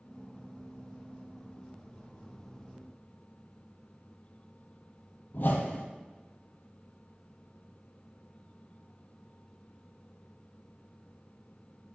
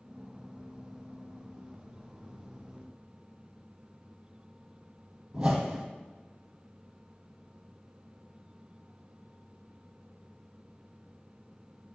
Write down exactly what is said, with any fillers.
(no speech)